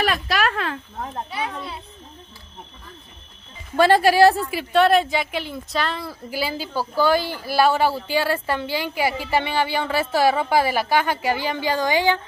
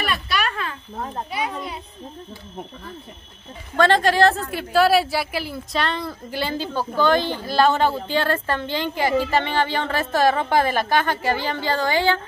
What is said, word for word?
La caja. No, la caja. Bueno, queridos suscriptores, Jacqueline Chan, Glendy Pocoy, Laura Gutiérrez también, que aquí también había un resto de ropa de la caja que había enviado ella.